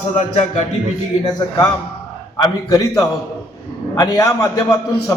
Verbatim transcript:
संसदाच्या गाठीभेटी घेण्याचं काम आम्ही करीत आहोत आणि या माध्यमातून